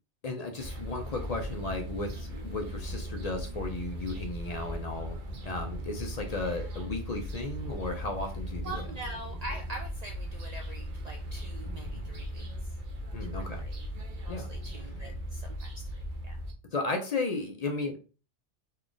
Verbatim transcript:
And uh, just one quick question, like with what your sister does for you, you hanging out and all, um, is this like a, a weekly thing, or how often do you do Well, that? no, I I would say we do it every like two, maybe three weeks, Mm, two or okay. three. Yeah. Mostly two, but sometimes three. Yeah. So I'd say, I mean,